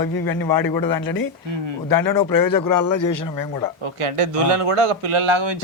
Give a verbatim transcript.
అవి ఇవన్నీ వాడి కూడా దాంట్లోని దాంట్లో ప్రయోజకురాల్లో చేసినాం మేము కూడా. ఓకే, అంటే దుళ్ళను కూడా ఒక పిల్లల్లాగా